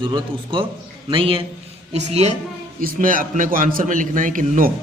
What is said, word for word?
ज़रूरत उसको नहीं है, इसलिए इसमें अपने को आंसर में लिखना है कि नो।